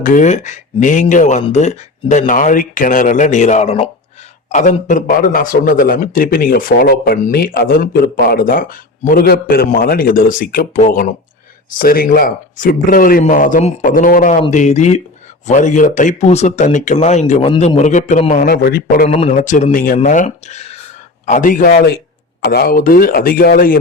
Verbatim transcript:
நீங்கள் வந்து இந்த நாழி கிணறுல நீராடணும். அதன் பிற்பாடு நான் சொன்னது எல்லாமே திருப்பி நீங்கள் ஃபாலோ பண்ணி அதன் பிற்பாடு தான் முருகப்பெருமானை நீங்கள் தரிசிக்க போகணும். சரிங்களா? பிப்ரவரி மாதம் பதினோராம் தேதி வருகிற தைப்பூசத்தன்னைக்கெல்லாம் இங்கே வந்து முருகப்பெருமானை வழிபடணும்னு நினச்சிருந்தீங்கன்னா அதிகாலை, அதாவது அதிகாலை